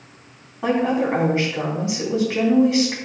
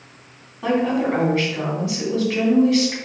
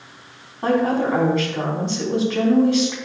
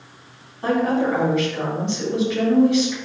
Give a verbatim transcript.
Like other Irish dramas, it was generally